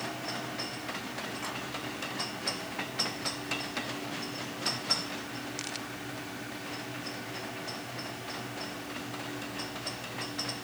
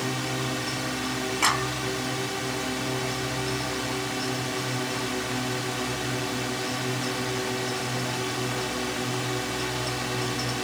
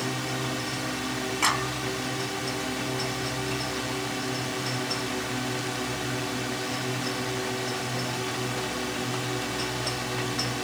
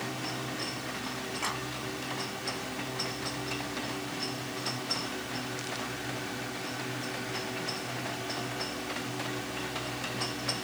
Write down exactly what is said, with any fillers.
(no speech)